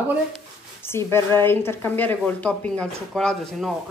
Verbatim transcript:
Sì, per intercambiare col topping al cioccolato, se no